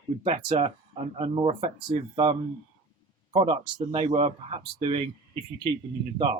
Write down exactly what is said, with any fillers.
with better and, and more effective um, products than they were perhaps doing if you keep them in the dark.